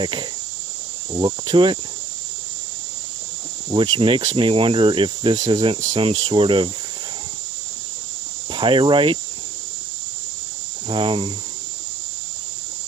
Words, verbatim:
look to it, which makes me wonder if this isn't some sort of pyrite um,